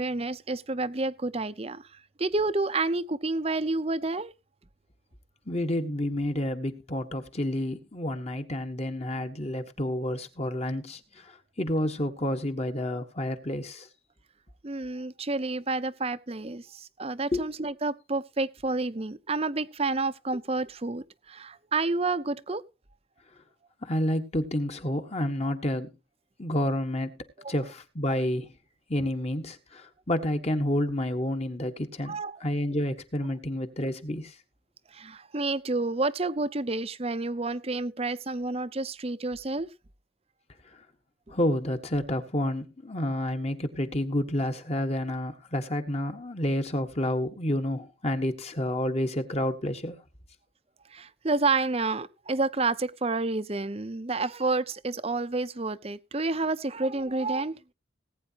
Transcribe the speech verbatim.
Awareness is probably a good idea. Did you do any cooking while you were there? We did. We made a big pot of chili one night and then had leftovers for lunch. It was so cozy by the fireplace. Hmm, chilly by the fireplace. Uh, that sounds like the perfect fall evening. I'm a big fan of comfort food. Are you a good cook? I like to think so. I'm not a gourmet chef by any means, but I can hold my own in the kitchen. I enjoy experimenting with recipes. Me too. What's your go to dish when you want to impress someone or just treat yourself? Oh, that's a tough one. Uh, I make a pretty good lasagna, lasagna, layers of love, you know, and it's uh, always a crowd pleasure. Lasagna is a classic for a reason. The efforts is always worth it. Do you have a secret ingredient?